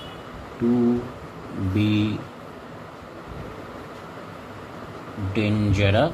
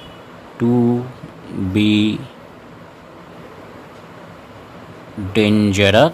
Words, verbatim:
to be dangerous